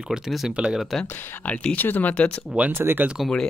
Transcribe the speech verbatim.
ಕೊಡ್ತೀನಿ, ಸಿಂಪಲ್ ಆಗಿರುತ್ತೆ. I teach you the methods, ಒಂದ್ಸತಿ ಕಲ್ತ್ಕೊಂಬಿಡಿ,